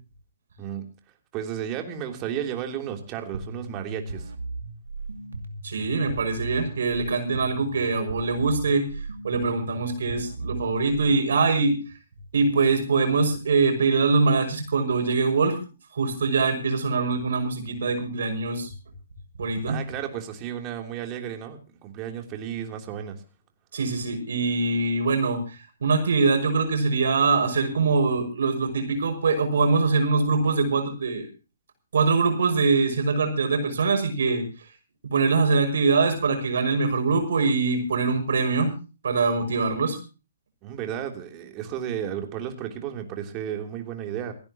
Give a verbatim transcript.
Mm, Pues desde ya a mí me gustaría llevarle unos charros, unos mariachis. Sí, me parece bien que le canten algo que o le guste o le preguntamos qué es lo favorito y, ah, y, y pues podemos eh, pedirle a los mariachis que cuando llegue Wolf, justo ya empieza a sonar una, una musiquita de cumpleaños bonita. Ah, claro, pues así una muy alegre, ¿no? Cumpleaños feliz, más o menos. Sí, sí, sí. Y bueno, una actividad yo creo que sería hacer como lo, lo típico, pues, o podemos hacer unos grupos de cuatro, de cuatro grupos de cierta cantidad de personas y que ponerlas a hacer actividades para que gane el mejor grupo y poner un premio para motivarlos. Mm, ¿Verdad? Eh, Esto de agruparlos por equipos me parece muy buena idea.